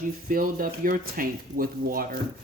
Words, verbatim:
You filled up your tank with water.